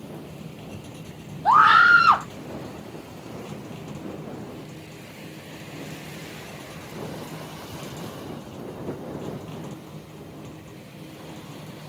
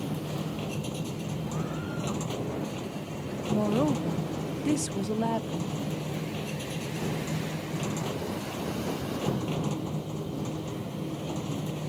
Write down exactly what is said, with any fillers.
Moreover, this was a ladder.